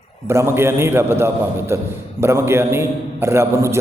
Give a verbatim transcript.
ਬ੍ਰਹਮ ਗਿਆਨੀ ਰੱਬ ਦਾ ਭਗਤ। ਬ੍ਰਹਮ ਗਿਆਨੀ ਰੱਬ ਨੂੰ